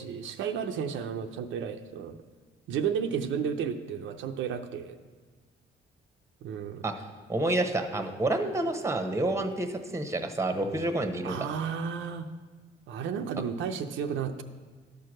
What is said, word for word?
し、視界がある選手はもうちゃんと偉い。その自分で見て自分で打てるっていうのはちゃんと偉くて。うん、あ、思い出した。あのオランダのさ、ネオワン偵察戦車がさ、ろくじゅうごえんでいるんだ。ああ、あれなんかでも大して強くなかった。